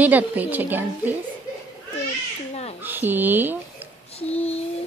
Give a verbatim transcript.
Read that page again, please. She. She.